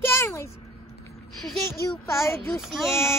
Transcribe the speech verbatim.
Anyways, present you Father Juicy and